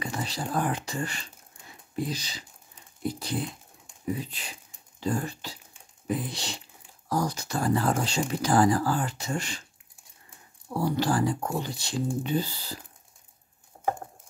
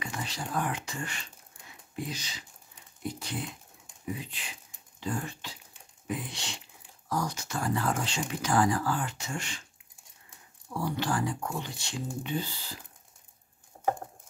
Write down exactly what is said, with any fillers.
Arkadaşlar artır. bir, iki, üç, dört, beş, altı tane haroşa, bir tane artır. on tane kol için düz.